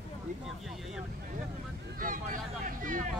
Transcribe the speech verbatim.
Iya, iya, iya, benar.